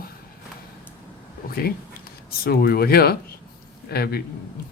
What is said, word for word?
Okay, so we were here. Uh, we,